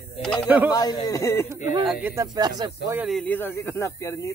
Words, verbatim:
Venga, Mike, aquí está el pedazo de pollo y liso así con las piernitas.